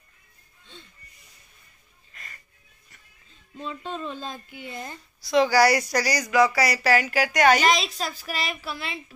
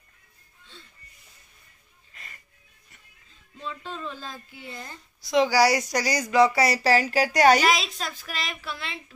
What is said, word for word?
Motorola की है। So guys चलिए इस ब्लॉग का यहीं पे एंड करते हैं। Like subscribe comment